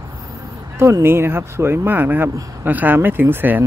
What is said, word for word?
ต้นนี้นะครับสวยมากนะครับราคาไม่ถึงแสน